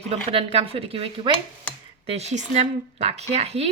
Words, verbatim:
কিবা পেdan কাম কৰি কিবা কিবা তে শিসনাম লাখে আহি